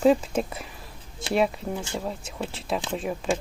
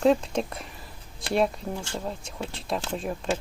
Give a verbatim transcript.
пиптик, чи як він називається, хочу також його прикрити.